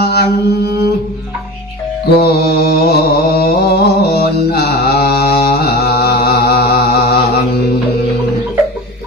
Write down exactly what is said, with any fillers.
con